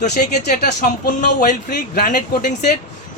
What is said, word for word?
তো সেই ক্ষেত্রে এটা সম্পূর্ণ well free granite coating set.